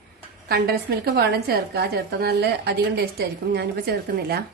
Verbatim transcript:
Contents milk വേണം ചേർക്കുക, ചേർത്താൽ നല്ല അധികം ടേസ്റ്റ് ആയിരിക്കും. ഞാനിപ്പോൾ ചേർക്കുന്നില്ല.